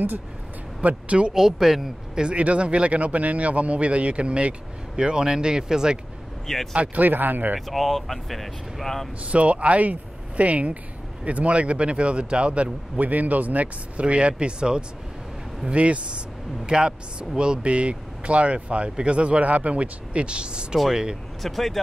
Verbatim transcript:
but too open. It doesn't feel like an open ending of a movie that you can make your own ending. It feels like yeah, it's, a cliffhanger. It's all unfinished. Um, so I think it's more like the benefit of the doubt that within those next three episodes, these gaps will be clarified, because that's what happened with each story. To, to play